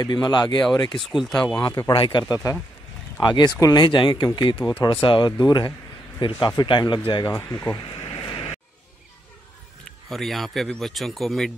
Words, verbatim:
विमल आगे और एक स्कूल था, वहाँ पे पढ़ाई करता था। आगे स्कूल नहीं जाएंगे क्योंकि तो वो थोड़ा सा और दूर है, फिर काफ़ी टाइम लग जाएगा हमको। और यहाँ पे अभी बच्चों को मिड